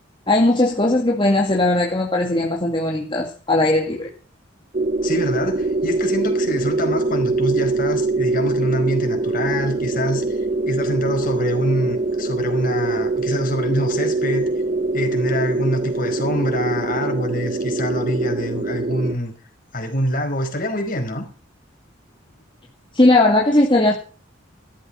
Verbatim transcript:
Hay muchas cosas que pueden hacer, la verdad que me parecerían bastante bonitas al aire libre. Sí, ¿verdad? Y es que siento que se disfruta más cuando tú ya estás, eh, digamos que en un ambiente natural, quizás estar sentado sobre un, sobre una, quizás sobre el mismo césped, eh, tener algún tipo de sombra, árboles, quizá a la orilla de algún, algún lago, estaría muy bien, ¿no? Sí, la verdad que sí estaría